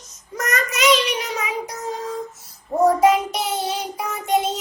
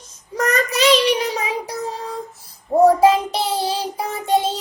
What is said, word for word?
మాకై వినమంటూ ఓటంటే ఏంటో తెలియ